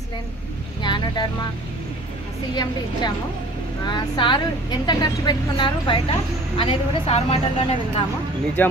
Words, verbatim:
జ్ఞానధర్మ CMD ఇచ్చాము. Sir ఎంత ఖర్చు పెట్టుకున్నారు బయట అనేది కూడా సార్ మాటల్లోనే విందాము. నిజం